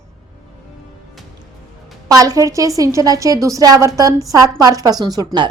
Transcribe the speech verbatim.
पालखेडचे सिंचनाचे दुसरे आवर्तन सात मार्च पासून सुटणार.